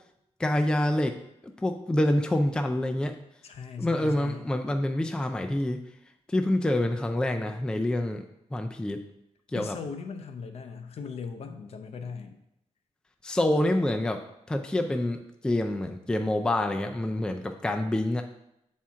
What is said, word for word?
กายาเหล็กพวกเดินชมจันทร์อะไรเงี้ยใช่มันเออมันเหมือนมันเป็นวิชาใหม่ที่ที่เพิ่งเจอเป็นครั้งแรกนะในเรื่องวันพีซเกี่ยวกับโซนี่มันทำอะไรได้นะคือมันเร็วป่ะผมจำไม่ค่อยได้โซนี่เหมือนกับถ้าเทียบเป็นเกมเหมือนเกมโมบ้าอะไรเงี้ยมันเหมือนกับการบิงค์อะ